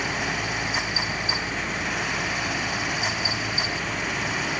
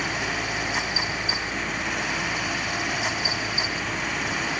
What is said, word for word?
(no speech)